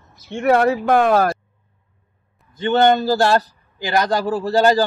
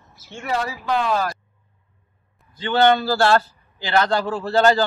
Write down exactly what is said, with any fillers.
কি রে আরিফ ভাই, জীবনানন্দ দাস এই রাজাপুর উপজেলায়